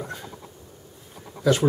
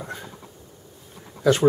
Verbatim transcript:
That's where